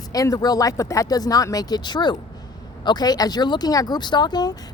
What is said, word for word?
in the real life, but that does not make it true. Okay, as you're looking at group stalking,